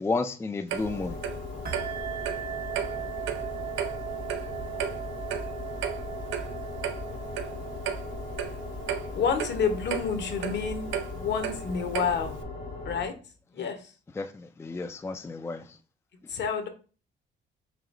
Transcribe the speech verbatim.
once in a blue moon. Once in a blue moon should mean once in a while, right? Yes. Definitely, yes, once in a while. It's seldom.